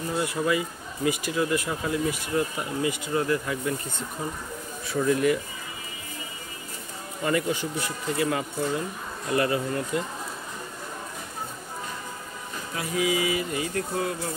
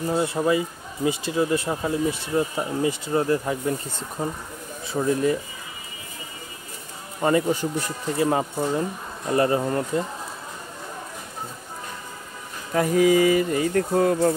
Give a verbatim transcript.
আপনারা সবাই মিষ্টি রোদে সকালে মিষ্টি রোদ মিষ্টি রোদে থাকবেন কিছুক্ষণ, শরীরে অনেক অসুখ বিসুখ থেকে মাফ পাবেন আল্লাহর রহমতে। তাহির এই দেখো বাবা।